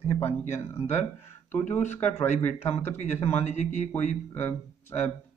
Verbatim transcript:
हैं पानी के अंदर, तो जो उसका ड्राई वेट था, मतलब कि जैसे मान लीजिए कि कोई